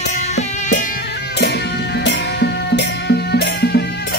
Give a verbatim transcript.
(no speech)